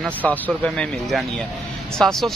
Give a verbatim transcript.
सात सौ रुपये में मिल जानी है। सात सौ